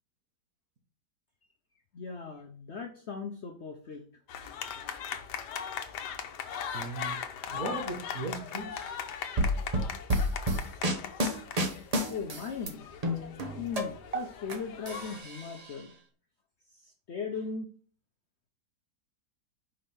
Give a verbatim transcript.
Yeah, that sounds so perfect. And what about your kids? Oh, mine. Hmm, a solo trek in Himachal. Stayed in